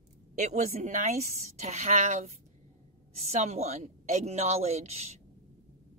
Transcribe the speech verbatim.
it was nice to have someone acknowledge